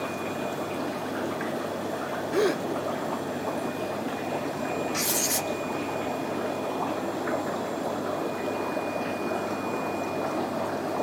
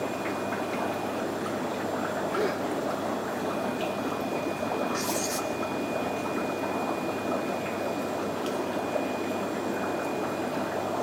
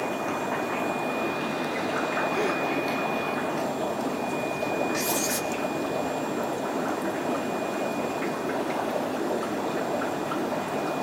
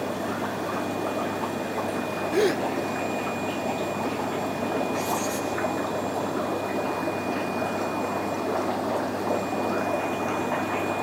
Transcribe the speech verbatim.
(no speech)